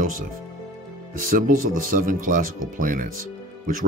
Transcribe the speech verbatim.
Joseph. The symbols of the seven classical planets, which